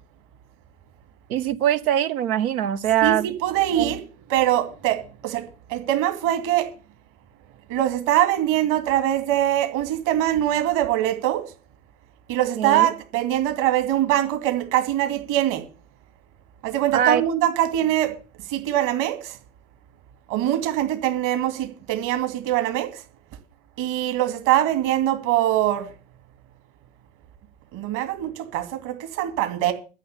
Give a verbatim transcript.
Y si pudiste ir, me imagino, o Sí, sea, sí pude ir, pero te, o sea, el tema fue que los estaba vendiendo a través de un sistema nuevo de boletos y los estaba sí. vendiendo a través de un banco que casi nadie tiene. Haz de cuenta, todo el Ay, mundo acá tiene Citibanamex, o mucha gente tenemos, teníamos Citibanamex, y los estaba vendiendo por, no me hagas mucho caso, creo que es Santander.